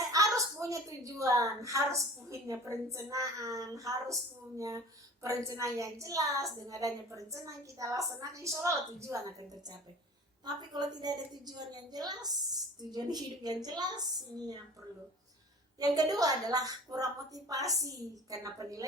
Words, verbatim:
Harus punya tujuan, harus punya perencanaan, harus punya perencanaan yang jelas. Dengan adanya perencanaan kita laksanakan, insya Allah tujuan akan tercapai. Tapi kalau tidak ada tujuan yang jelas, tujuan hidup yang jelas, ini yang perlu. Yang kedua adalah kurang motivasi karena penilaian